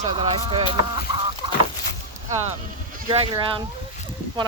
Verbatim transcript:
so that I could um, drag it around when